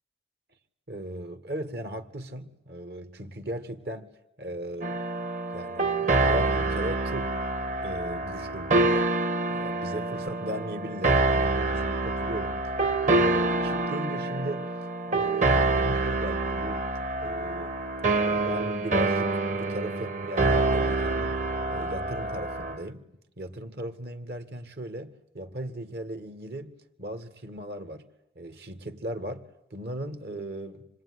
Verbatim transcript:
Ee, Evet, yani haklısın. Ee, çünkü gerçekten e, yani diğer ülkeler çok e, güçlü bu konuda. Ee, bize fırsat vermeyebilirler. Bu konuda sana katılıyorum. Ee, Çin deyince şimdi e, aklıma şey geldi. Bu e, ben birazcık bu tarafı, yani ben Amerika'nın e, yatırım tarafındayım. Yatırım tarafındayım derken şöyle, yapay zeka ile ilgili bazı firmalar var, e, şirketler var. Bunların